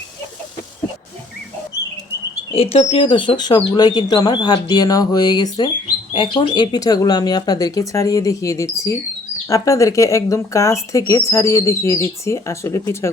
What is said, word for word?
এই তো প্রিয় দর্শক, সবগুলোই কিন্তু আমার ভাত দিয়ে নেওয়া হয়ে গেছে। এখন এই পিঠাগুলো আমি আপনাদেরকে ছাড়িয়ে দেখিয়ে দিচ্ছি, আপনাদেরকে একদম কাছ থেকে ছাড়িয়ে দেখিয়ে দিচ্ছি আসলে পিঠা